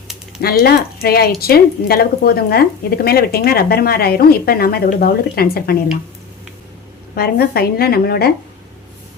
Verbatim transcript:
நல்லா ஃப்ரை ஆயிடுச்சு. இந்த அளவுக்கு போதுங்க. இதுக்கு மேலே விட்டிங்கன்னா ரப்பர் மாதிரி ஆயிரும். இப்போ நம்ம இதோட பவுலுக்கு ட்ரான்ஸ்ஃபர் பண்ணிடலாம். பாருங்கள், ஃபைனலாக நம்மளோட